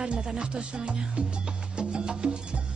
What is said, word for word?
να ήταν αυτό, Σόνια.